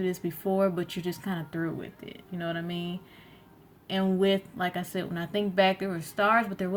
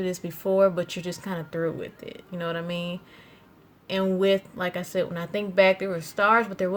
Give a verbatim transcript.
this before, but you're just kind of through with it. You know what I mean? And with, like I said, when I think back, there were stars, but there